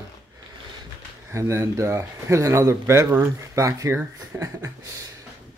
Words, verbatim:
And then uh, there's another bedroom back here.